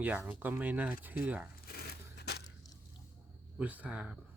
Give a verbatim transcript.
อย่างก็ไม่น่าเชื่ออุตส่าห์